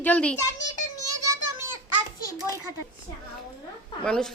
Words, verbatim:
জলদি মানুষ